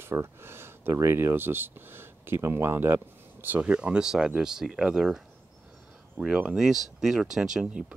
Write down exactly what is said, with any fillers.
for the radios, just keep them wound up. So here on this side, there's the other reel, and these these are tension. You put